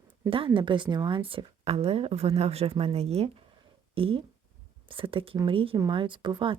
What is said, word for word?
Да, не без нюансів, але вона вже в мене є, і все-таки мрії мають збуватися.